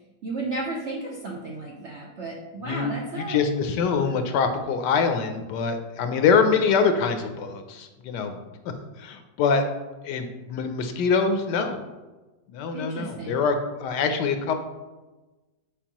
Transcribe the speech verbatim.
You would never think of something like that, but wow, You that's you a just assume a tropical island, but, I mean, there are many other kinds of bugs, you know, but it m mosquitoes, no. No, no, no. There interesting. are, uh, actually a couple.